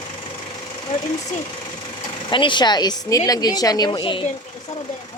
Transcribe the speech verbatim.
Or in C. Kani siya is need lang gyud siya nimo i